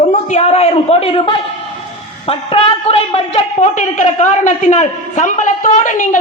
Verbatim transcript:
தொண்ணூத்தி ஆறாயிரம் கோடி ரூபாய் பற்றாக்குறை பட்ஜெட் போட்டிருக்கிற காரணத்தினால் சம்பளத்தோடு நீங்கள்